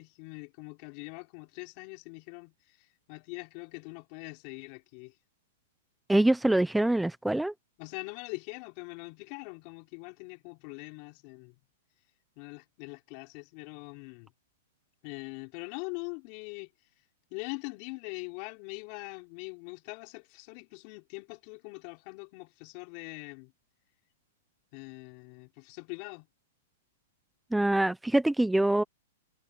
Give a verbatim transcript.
Es que me- como que yo llevaba como tres años y me dijeron, Matías, creo que tú no puedes seguir aquí. ¿Ellos se lo dijeron en la escuela? O sea, no me lo dijeron, pero me lo implicaron, como que igual tenía como problemas en una de las, de las clases, pero, mm, eh, pero no, no, ni, ni era entendible, igual me iba, me, me gustaba ser profesor, incluso un tiempo estuve como trabajando como profesor de, eh, profesor privado. Ah, fíjate que yo